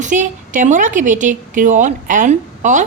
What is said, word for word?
उसे टेमोरा के बेटे क्रियोन एन और